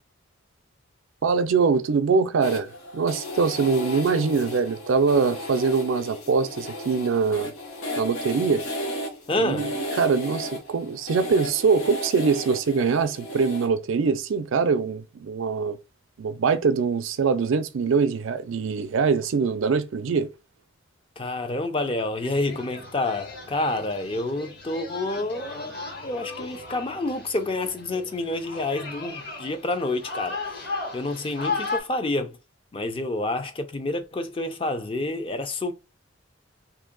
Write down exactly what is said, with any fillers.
Fala, Diogo, tudo bom, cara? Nossa, então, você não, não imagina, velho. Eu tava fazendo umas apostas aqui na, na loteria Ah, e, cara, nossa, como- você já pensou como seria se você ganhasse um prêmio na loteria? Sim, cara, um- uma, uma baita de uns, sei lá, duzentos milhões de, rea- de reais, assim, do- da noite pro dia? caramba, Léo. E aí, como é que tá? Cara, eu tô. Eu acho que eu ia ficar maluco se eu ganhasse duzentos milhões de reais de um dia pra noite, cara. Eu não sei nem o que que eu faria, mas eu acho que a primeira coisa que eu ia fazer era suprir